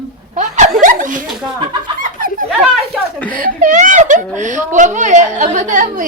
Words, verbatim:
Huwag mo eh. Ang mata mo